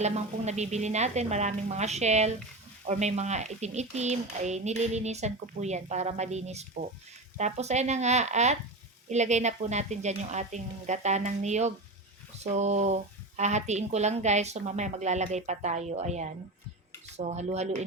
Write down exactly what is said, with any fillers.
lamang pong nabibili natin, maraming mga shell or may mga itim-itim, ay nililinisan ko po yan para malinis po. Tapos ayan na nga, at ilagay na po natin dyan yung ating gata ng niyog. So, hahatiin ko lang guys. So, mamaya maglalagay pa tayo. Ayan. So, halu-haluin